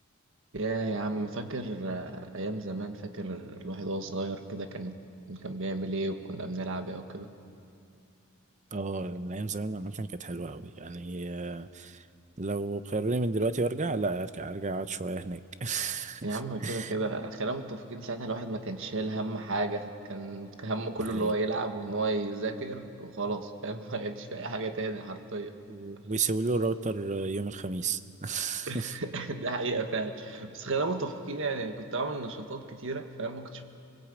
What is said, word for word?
يا يا عم فاكر آه، أيام زمان. فاكر الواحد وهو صغير كده كان كان بيعمل إيه وكنا بنلعب إيه وكده. اه، من ايام زمان عامة كانت حلوة أوي يعني آه، لو خيروني من دلوقتي وارجع، لا ارجع ارجع اقعد شوية هناك. يا عم كده كده خلينا متفقين، ساعتها الواحد ما كانش شايل هم حاجة، كان همه ده كله اللي هو حقيقي. يلعب وإن هو يذاكر وخلاص، فاهم؟ ما كانش في أي حاجة تاني حرفيا. ويسيبوا له الراوتر يوم الخميس. دي حقيقة فعلا. بس خلينا متفقين، يعني كنت بعمل نشاطات كتيرة، فاهم؟ ما كنتش